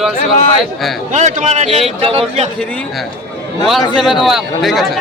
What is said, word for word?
হ্যাঁ eight double two three one seven one. ঠিক আছে।